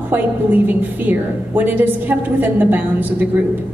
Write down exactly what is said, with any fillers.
quite believing fear when it is kept within the bounds of the group.